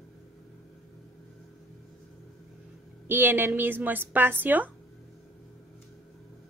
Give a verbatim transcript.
Y en el mismo espacio